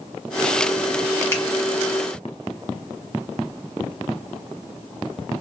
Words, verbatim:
(no speech)